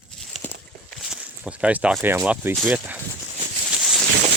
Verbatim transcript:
pa skaistākajām Latvijas vietām.